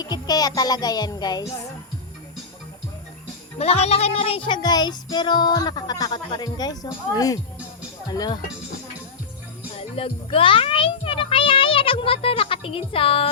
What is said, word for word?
Dikit kaya talaga yan, guys. Malaki-laki na rin siya, guys. Pero nakakatakot pa rin, guys. Oh. Eh, hala. Hala, guys. Ano kaya yan? Ang mata nakatingin sa